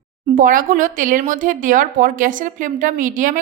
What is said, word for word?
বড়াগুলো তেলের মধ্যে দেওয়ার পর গ্যাসের ফ্লেমটা মিডিয়ামে